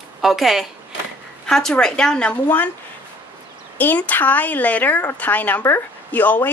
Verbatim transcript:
Okay, how to write down number one. In Thai letter or Thai number, you always